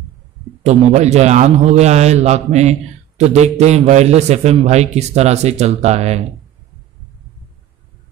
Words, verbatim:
तो मोबाइल जो है ऑन हो गया है लॉक में। तो देखते हैं वायरलेस एफएम भाई किस तरह से चलता है।